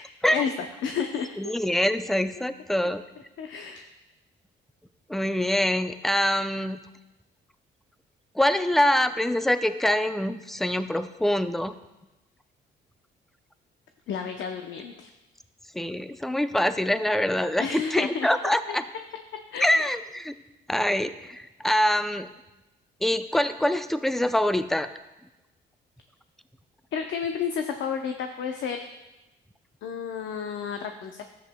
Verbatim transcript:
Elsa. Sí, Elsa, exacto. Muy bien. Am, ¿cuál es la princesa que cae en sueño profundo? La Bella Durmiente. Sí, son muy fáciles, la verdad, las que tengo. Ay. am, ¿y cuál, cuál es tu princesa favorita? Creo que mi princesa favorita puede ser ah, Rapunzel.